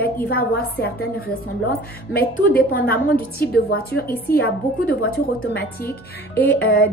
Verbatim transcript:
il va avoir certaines ressemblances, mais tout dépendamment du type de voiture. Ici, il y a beaucoup de voitures automatiques et euh,